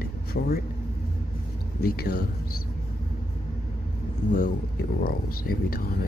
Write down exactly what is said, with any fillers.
for it because, well, it rolls every time